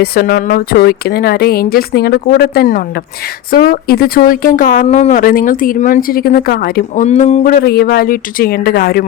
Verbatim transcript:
Yes ചോദിക്കുന്നതിന് ആ Angeles നിങ്ങളുടെ കൂടെ തന്നെ ഉണ്ട്. സോ ഇത് ചോദിക്കാൻ കാരണം എന്ന് പറയുന്നത് നിങ്ങൾ തീരുമാനിച്ചിരിക്കുന്ന കാര്യം ഒന്നും കൂടെ റീവാലുവേറ്റ് ചെയ്യേണ്ട കാര്യം